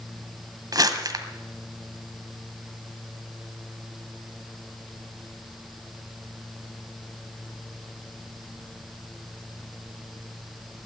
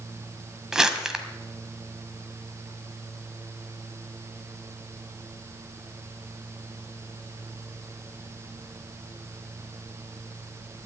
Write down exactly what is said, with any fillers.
(no speech)